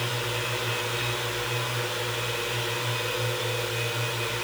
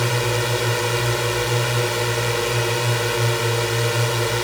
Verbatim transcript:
(no speech)